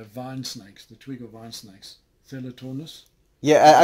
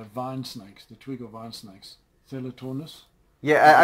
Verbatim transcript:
vine snakes, the twig of vine snakes, Thelatornis. Yeah,